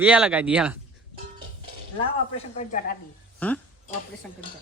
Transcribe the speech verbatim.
બે લગાવી દી. હા લાવ ઓપરેશન કરી જરા દી. હા ઓપરેશન કરી જરા.